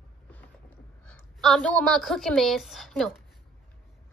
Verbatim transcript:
I'm doing my cooking mess. No.